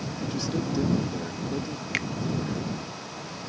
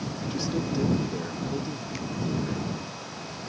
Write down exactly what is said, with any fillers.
But you stood dimly there, holding